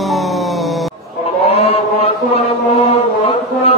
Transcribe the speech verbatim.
الله أكبر الله أكبر